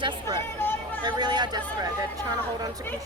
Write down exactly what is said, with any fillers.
Desperate. They really are desperate. They're trying to hold on to control.